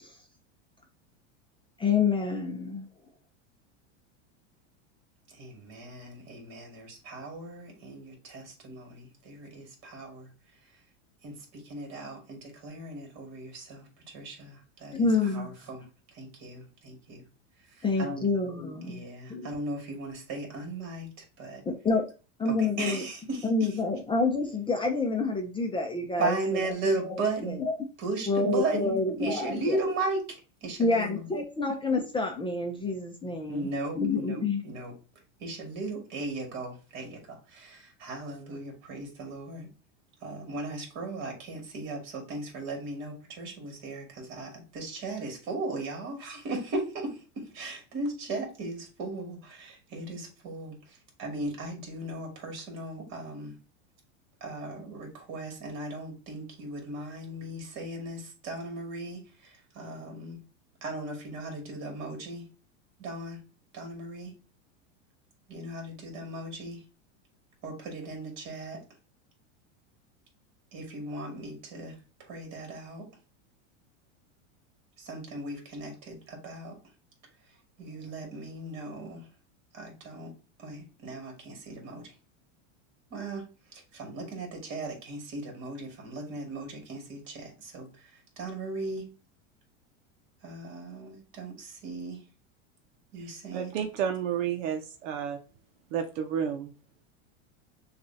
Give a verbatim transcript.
Amen. Amen. Amen. There's power in your testimony. There is power in speaking it out and declaring it over yourself, Patricia. That is mm. powerful. Thank you. Thank you. Thank you. Yeah. I don't know if you want to stay unmiked, but no. I'm okay. Gonna I'm just like, I just I didn't even know how to do that, you guys. Find that little button. Push the button. It's your little mic. It's your yeah, little... tech's not gonna stop me in Jesus' name. Nope, nope, nope. It's your little. There you go. There you go. Hallelujah. Praise the Lord. Uh, when I scroll, I can't see up, so thanks for letting me know Patricia was there, because I this chat is full, y'all. This chat is full. It is full. I mean, I do know a personal um, uh, request, and I don't think you would mind me saying this, Donna Marie. Um, I don't know if you know how to do the emoji, Dawn, Donna Marie. You know how to do the emoji? Or put it in the chat if you want me to pray that out. Something we've connected about. You let me know. I don't, wait, now I can't see the emoji. Well, if I'm looking at the chat, I can't see the emoji. If I'm looking at the emoji, I can't see the chat. So, Donna Marie, uh, don't see you saying. I think Donna Marie has uh, left the room.